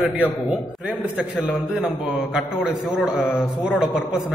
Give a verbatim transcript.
கட்டியா போகும். ஃப்ரேம்டு ஸ்ட்ரக்சர்ல வந்து நம்ம கட்டோட சோரோட சோரோட பர்பஸ்